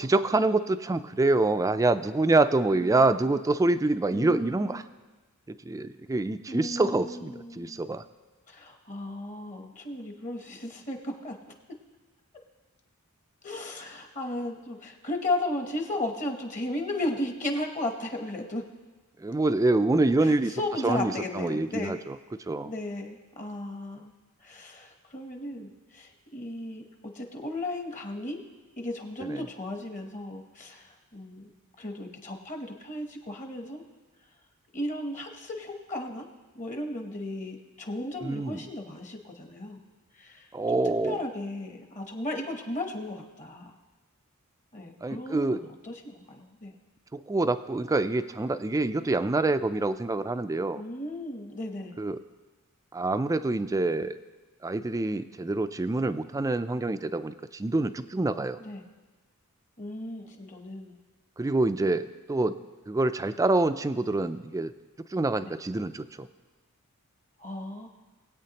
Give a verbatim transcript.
지적하는 것도 참 그래요. "아 야 누구냐." 또 뭐 "야 누구 또 소리 들리" 막 이런 이런 거 이게 이 질서가 없습니다, 질서가. 아 충분히 그럴 수 있을 것 같아. 아 좀 그렇게 하다 보면 질서가 없지만 좀 재밌는 면도 있긴 할 것 같아요 그래도. 예 뭐 예 "오늘 이런 일이 있었다. 수업은 잘 저런 일이 안 있었다." 뭐 되겠네요. 얘기를 네. 하죠. 그쵸. 네. 아 그러면은 이 어쨌든 온라인 강의 이게 점점 더 네네. 좋아지면서 음 그래도 이렇게 접하기도 편해지고 하면서 이런 학습 효과나 뭐 이런 면들이 좋은 점들이 훨씬 음. 더 많으실 거잖아요. 좀 어. 특별하게 '아 정말 이건 정말 좋은 것 같다.' 네 아니 그런 건 그 어떠신 건가요? 네. 좋고 나쁘 그러니까 이게 장단 이게 이것도 양날의 검이라고 생각을 하는데요. 음 네네. 그 아무래도 인제 아이들이 제대로 질문을 못하는 환경이 되다 보니까 진도는 쭉쭉 나가요. 네. 음 진도는. 그리고 인제 또 그걸 잘 따라온 친구들은 이게 쭉쭉 나가니까 네. 지들은 좋죠. 아.